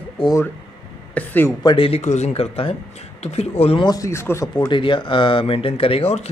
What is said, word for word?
और इससे ऊपर डेली क्लोजिंग करता है तो फिर ऑलमोस्ट इसको सपोर्ट एरिया मेंटेन करेगा और